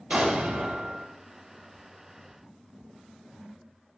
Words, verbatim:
(no speech)